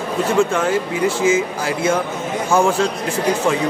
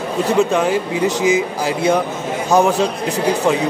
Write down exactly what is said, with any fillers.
मुझे बताएं, Binish, ये idea how was it difficult for you?